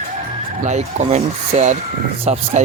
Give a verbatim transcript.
Like, comment, share, subscribe.